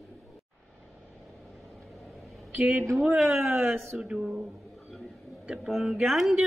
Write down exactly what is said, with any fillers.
Kedua sudu tepung ganda.